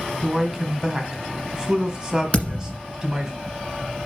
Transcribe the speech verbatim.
So I came back, full of sadness, to my